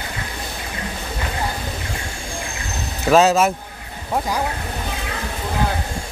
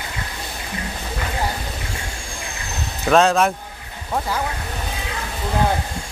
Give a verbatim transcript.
Ra ra. Khó xả quá.